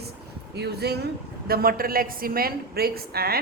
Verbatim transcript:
using the material like cement, bricks and